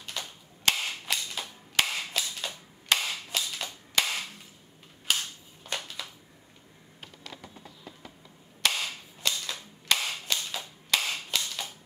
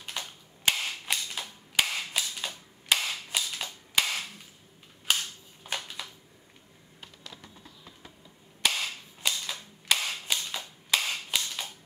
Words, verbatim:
(no speech)